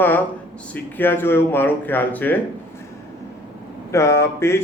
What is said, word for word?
શીખ્યા છો એવું મારો ખ્યાલ છે. પેજ